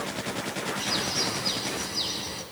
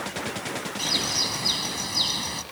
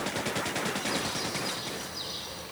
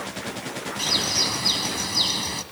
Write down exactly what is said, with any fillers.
(no speech)